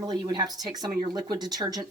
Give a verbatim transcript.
Normally you would have to take some of your liquid detergent